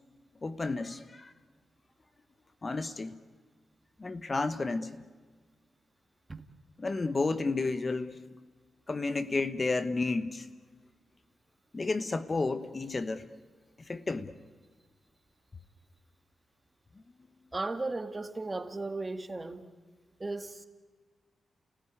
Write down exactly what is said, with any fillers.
openness, honesty, and transparency. When both individuals communicate their needs, they can support each other effectively. Another interesting observation is